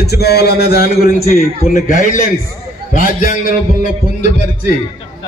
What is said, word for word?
తెచ్చుకోవాలనే దాని గురించి కొన్ని గైడ్ లైన్స్ రాజ్యాంగ రూపంలో పొందుపరిచి